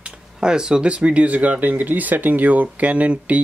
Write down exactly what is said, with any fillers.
Hi, so this video is regarding resetting your Canon T